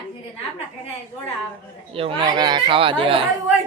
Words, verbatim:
એવું ન ખાવા દેવાય.